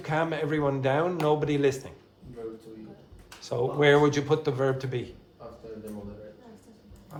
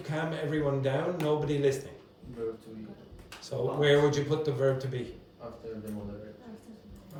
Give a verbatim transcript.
Calm everyone down, nobody listening. Verb to be. So where would you put the verb to be? After the moderator.